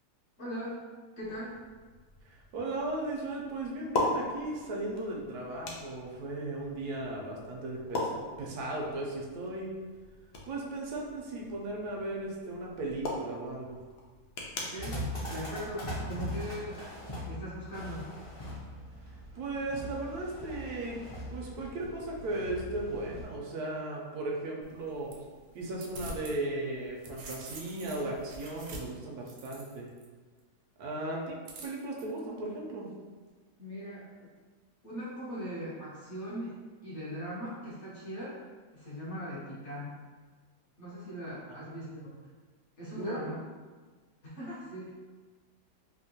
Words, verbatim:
Hola, ¿qué tal? Hola, hola, Israel. Pues bien, bien, aquí saliendo del trabajo. Fue un día bastante pes- pesado, pues, y estoy, pues, pensando en si ponerme a ver este, una película o algo. Ok, de acuerdo. ¿Cómo qué estás buscando? Pues, la verdad, este, pues, cualquier cosa que esté buena. O sea, por ejemplo, quizás una de fantasía o de acción que me gustan bastante. ¿A ti qué películas te gustan, por ejemplo? Mira, una como de acción y de drama que está chida, se llama la de Titán. No sé si la has visto. Es un drama. No. Sí.